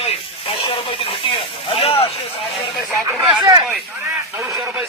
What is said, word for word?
पाचशे रुपये हजार सहाशे रुपये सात रुपये नऊशे रुपये